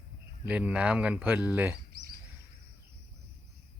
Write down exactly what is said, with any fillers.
เล่นน้ำกันเพลินเลย